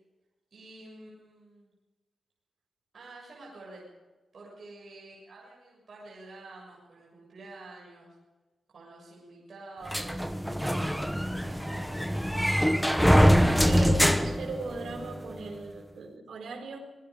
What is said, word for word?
Y... Ah, ya me acordé, porque había habido un par de dramas con el cumpleaños, con los invitados. Hubo drama por el horario.